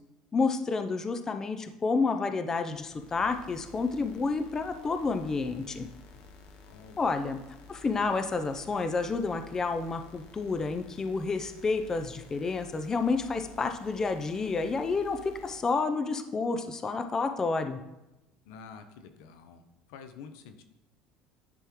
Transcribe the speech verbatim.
mostrando justamente como a variedade de sotaques contribui para todo o ambiente. Olha, no final, essas ações ajudam a criar uma cultura em que o respeito às diferenças realmente faz parte do dia a dia, e aí não fica só no discurso, só na falatório. Ah, que legal. Faz muito sentido.